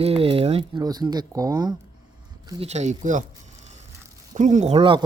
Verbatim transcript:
예외예요. 이렇게 생겼고 크기 차이 있고요. 굵은 거 골라갖고